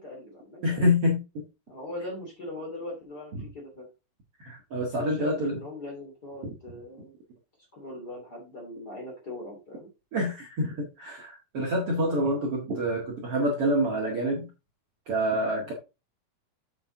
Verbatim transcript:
تقريبا. هو ده المشكله، هو ده الوقت اللي بعمل فيه كده فعلا. بس عشان كده تقول النوم لازم تقعد تسكرول بقى لحد ما عينك تورم، فاهم؟ انا خدت فتره برضه كنت كنت بحب اتكلم مع الاجانب ك... ك...